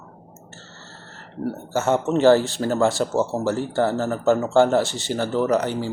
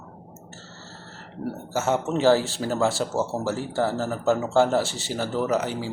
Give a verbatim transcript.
Kahapon guys, may nabasa po akong balita na nagpanukala si Senadora Amy